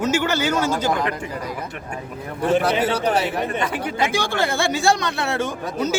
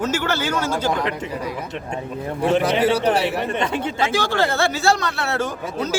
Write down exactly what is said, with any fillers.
ఉండి కూడా లేను ఎందుకు చెప్పాడు? ప్రతిరోతుడే కదా, నిజాలు మాట్లాడాడు. ఉండి